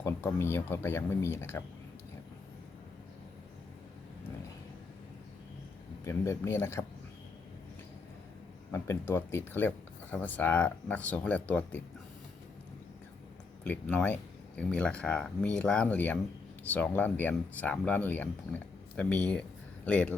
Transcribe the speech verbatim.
คนก็มีบางคนก็ยังไม่มีนะครับเป็นแบบนี้นะครับมันเป็นตัวติดเขาเรียกภาษานักโซเขาเรียกตัวติดผลิตน้อยถึงมีราคามีล้านเหรียญสองล้านเหรียญสามล้านเหรียญพวกนี้จะมีเรท